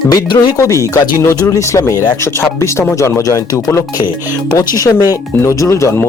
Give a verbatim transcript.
বিদ্রোহী কবি কাজী নজরুল ইসলামের একশো ছাব্বিশতম জন্মজয়ন্তী উপলক্ষে পঁচিশে মে নজরুল জন্ম